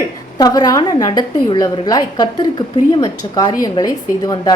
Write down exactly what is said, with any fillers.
தவறான நடத்தையுள்ளவர்களாய் கர்த்தருக்கு பிரியமற்ற காரியங்களை செய்து வந்தார்.